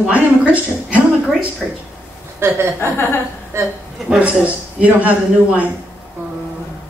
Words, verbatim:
I am a Christian, and I'm a grace preacher. Where it says, you don't have the new wine.